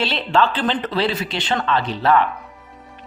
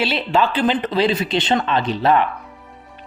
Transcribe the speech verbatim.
Document verification ಆಗಿಲ್ಲ.